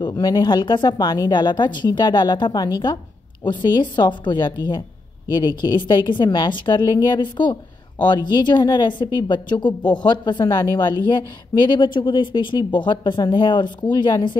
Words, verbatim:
तो मैंने हल्का सा पानी डाला था, छींटा डाला था पानी का, उससे ये सॉफ्ट हो जाती है। ये देखिए इस तरीके से मैश कर लेंगे अब इसको। और ये जो है ना रेसिपी बच्चों को बहुत पसंद आने वाली है। मेरे बच्चों को तो स्पेशली बहुत पसंद है और स्कूल जाने से